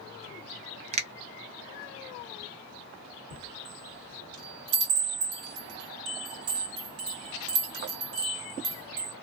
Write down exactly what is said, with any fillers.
(no speech)